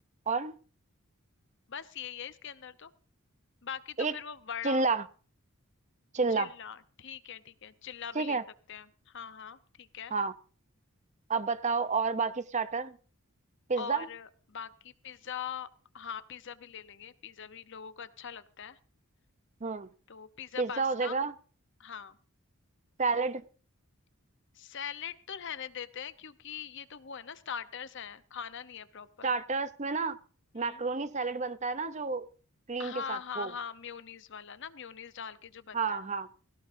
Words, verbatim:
और बस यही है इसके अंदर तो। बाकी तो फिर एक वो बड़ा चिल्ला। होगा। चिल्ला। चिल्ला। ठीक है ठीक है, चिल्ला भी ठीक ले है। सकते हैं। हाँ हाँ ठीक है। हाँ, अब बताओ और बाकी स्टार्टर। पिज्जा। और बाकी पिज्जा। हाँ पिज्जा भी ले लेंगे, पिज्जा भी लोगों को अच्छा लगता है। हम्म। तो पिज्जा पिज्जा हो पास्ता। जाएगा। हाँ। सैलेड। सैलेड तो रहने देते हैं, क्योंकि ये तो वो है ना, स्टार्टर्स हैं, खाना नहीं है प्रॉपर। स्टार्टर्स में ना हम्म। मैक्रोनी सैलेड बनता है ना, जो क्रीम के हाँ साथ, हाँ वो। हाँ, म्योनीज वाला ना, म्योनीज डाल के जो बनता हाँ है। हाँ।